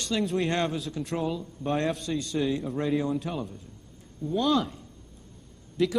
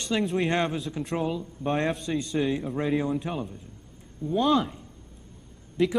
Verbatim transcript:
things we have is a control by F C C of radio and television. Why? Because